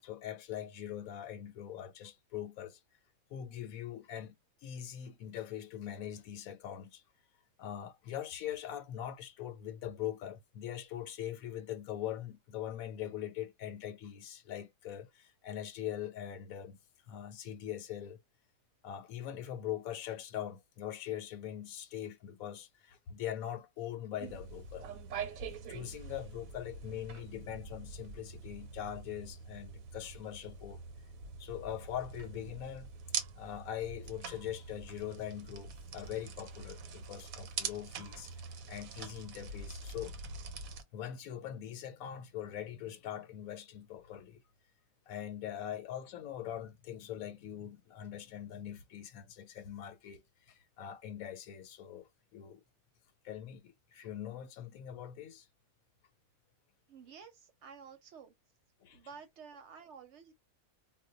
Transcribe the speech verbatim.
So apps like Zerodha and Grow are just brokers who give you an easy interface to manage these accounts. Uh, your shares are not stored with the broker; they are stored safely with the govern government regulated entities like uh, N S D L and um uh, C D S L. Uh, even if a broker shuts down, your shares remain safe because they are not owned by the broker. Um, bite take three. Choosing a broker like mainly depends on simplicity, charges, and customer support. So uh, for be- beginner, uh, I would suggest uh, Zerodha and Grow are very popular because of low fees and easy interface. So once you open these accounts, you're ready to start investing properly. And uh, I also know, don't think so, like you understand the Nifty, Sensex, and market uh, indices. So you tell me if you know something about this. Yes, I also. But uh, I always